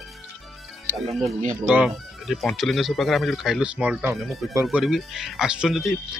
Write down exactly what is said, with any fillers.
तो ये पंचलिंगेश्वर पाखे आम जो खाइलु स्मॉल टाउन मुझे प्रिफर करी आसुन जदि